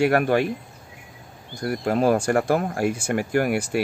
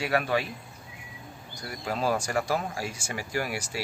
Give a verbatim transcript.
Llegando ahí, entonces podemos hacer la toma. Ahí se metió en este